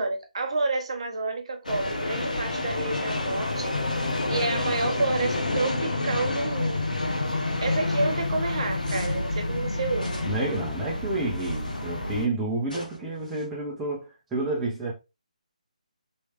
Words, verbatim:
A floresta amazônica cobre grande parte da região norte e é a maior floresta tropical do mundo. Essa aqui não tem como errar, cara. Não sei como você usa. Não, não, não é que eu errei. Eu tenho dúvida porque você me perguntou segunda vez, né?